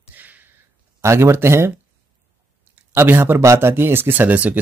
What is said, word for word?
आगे बढ़ते हैं। अब यहां पर बात आती है इसके सदस्यों की